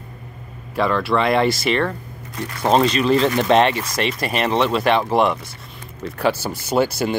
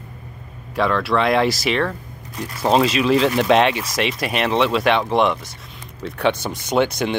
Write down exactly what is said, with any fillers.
Got our dry ice here. As long as you leave it in the bag, it's safe to handle it without gloves. We've cut some slits in this